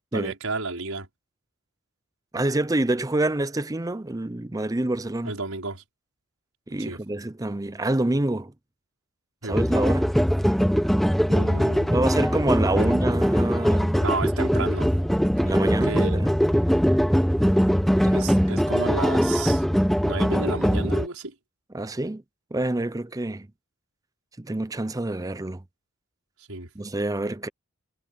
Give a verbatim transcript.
Todavía queda la liga Ah, sí, es cierto, y de hecho juegan este fin, ¿no? El Madrid y el el Barcelona. domingo. Sí. Híjole, ese también. Ah, el domingo. ¿Sabes la Ujú. hora? Va a ser como a la una No, es temprano. de la mañana. El, es, es como a las nueve de la mañana, algo así. Ah, sí. Bueno, yo creo que sí tengo chance de verlo. Sí. No sé, a ver qué.